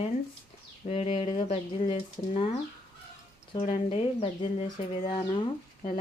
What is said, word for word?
Friends, వేడివేడిగా బజ్జీలు చేస్తున్నా. చూడండి బజ్జీలు చేసే విధానం ఎలా